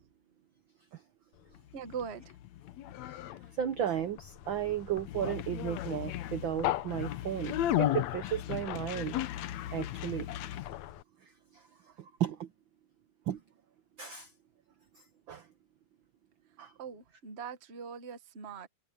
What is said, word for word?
Yeah, go ahead. Sometimes I go for an evening walk without my phone. It refreshes my mind, actually. Oh, that's really a smart.